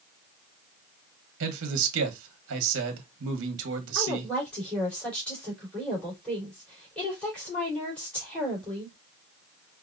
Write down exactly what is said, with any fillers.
"Head for the skiff," I said, moving toward the sea. "I don't like to hear of such disagreeable things. It affects my nerves terribly."